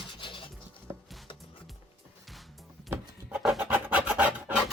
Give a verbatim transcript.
(no speech)